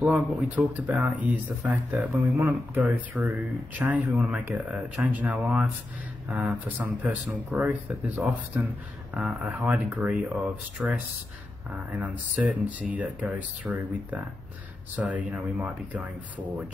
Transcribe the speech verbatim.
Below, what we talked about is the fact that when we want to go through change, we want to make a, a change in our life uh, for some personal growth, that there's often uh, a high degree of stress uh, and uncertainty that goes through with that. So, you know, we might be going for